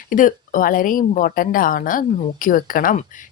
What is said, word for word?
ഇത് വളരെ ഇമ്പോർട്ടൻ്റ് ആണ്, നോക്കി വെക്കണം.